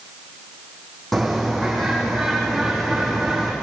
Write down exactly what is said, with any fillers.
(no speech)